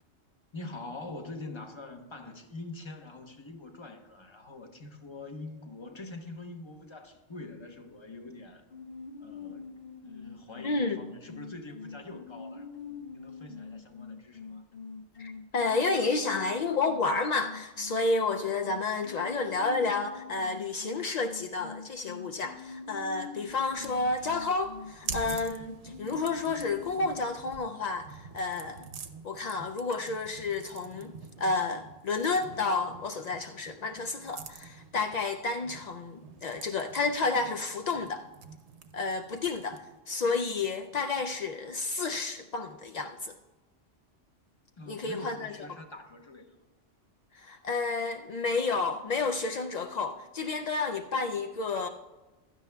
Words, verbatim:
你好，我最近打算办个英签，然后去英国转一转。然后我听说英国，之前听说英国物价挺贵的，但是我有点呃呃怀疑这个方面是不是最近物价又高了。然后您能分享一下相关的知识吗？呃，因为你是想来英国玩儿嘛，所以我觉得咱们主要就聊一聊呃旅行涉及到的这些物价，呃，比方说交通，嗯、如果说是公共交通的话，呃，我看啊，如果说是从呃伦敦到我所在的城市曼彻斯特，大概单程呃这个它的票价是浮动的，呃不定的，所以大概是四十磅的样子，你可以呃没有换算成。什么学生打折之类的。呃，没有没有学生折扣，这边都要你办一个。